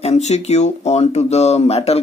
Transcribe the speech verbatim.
M C Q onto the metal